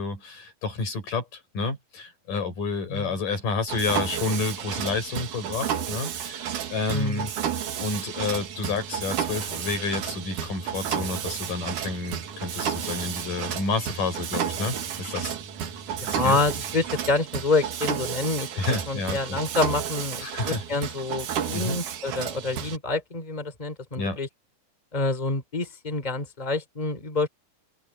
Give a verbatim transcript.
doch nicht so klappt, ne? Äh, obwohl äh, also erstmal hast du ja schon 'ne große Leistung vollbracht, ne? Ähm, und, äh, du sagst ja, zwölf wäre jetzt so die Komfortzone, dass du dann anfangen könntest sozusagen in diese Masterphase, glaube ich, ne? Ist das Ja, ich würde es jetzt gar nicht mehr so extrem so nennen. Ich würde das schon Ja, eher okay. langsam machen. Ich würde gern so Mhm. clean oder oder Lean Bulking, wie man das nennt, dass man Ja. wirklich, äh, so 'n bisschen ganz leichten Übersch